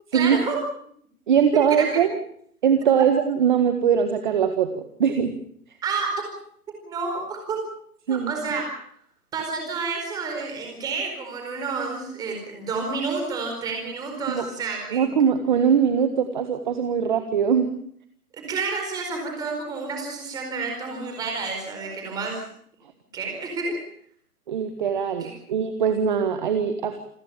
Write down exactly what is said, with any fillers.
Y en todo eso, en todo eso no me pudieron sacar la foto. Ah, no. O sea, pasó todo eso en qué, como en unos eh, dos minutos, tres minutos, no, o sea. No, como, como en un minuto, pasó, pasó muy rápido. Claro, sí, o sea, fue todo como una sucesión de eventos muy rara esa, de que nomás, ¿qué? Literal. ¿Qué? Y pues nada, ahí